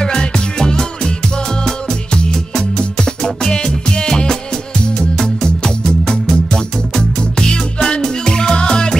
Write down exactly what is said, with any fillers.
Yes, yes. You've got to work.